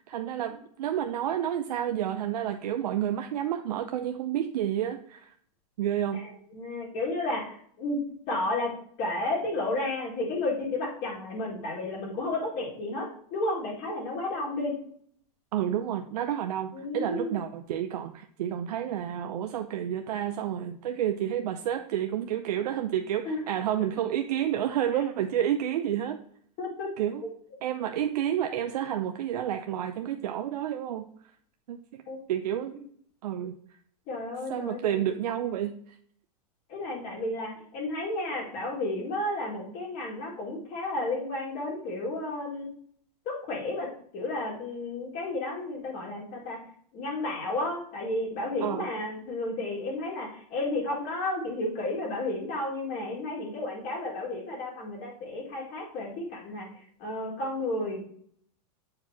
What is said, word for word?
Thành ra là nếu mà nói nói làm sao giờ, thành ra là kiểu mọi người mắt nhắm mắt mở coi như không biết gì á. Ghê không? À, kiểu như là ừ, sợ là kể tiết lộ ra thì cái người kia sẽ bắt chằn lại mình, tại vì là mình cũng không có tốt đẹp gì hết, đúng không? Đại khái là nó quá đông đi. Ừ đúng rồi, nó rất là đông. Ý là lúc đầu chị còn chị còn thấy là ủa sao kỳ vậy ta, xong rồi tới khi chị thấy bà sếp chị cũng kiểu kiểu đó, xong chị kiểu à thôi mình không ý kiến nữa, hơn quá mình chưa ý kiến gì hết. Kiểu em mà ý kiến là em sẽ thành một cái gì đó lạc loài trong cái chỗ đó, hiểu không? Chị kiểu ừ Trời ơi sao mà trời. tìm được nhau vậy. Cái này tại vì là em thấy nha, bảo hiểm á, là một cái ngành nó cũng khá là liên quan đến kiểu ờ, sức khỏe, và kiểu là ừ, cái gì đó người ta gọi là sao ta, nhân đạo á. Tại vì bảo hiểm Ờ mà thường thì em thấy là em thì không có tìm hiểu kỹ về bảo hiểm đâu, nhưng mà em thấy những cái quảng cáo về bảo hiểm là đa phần người ta sẽ khai thác về khía cạnh là ờ, con người,